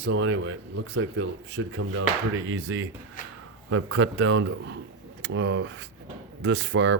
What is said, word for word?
So anyway, looks like they should come down pretty easy. I've cut down to, uh, this far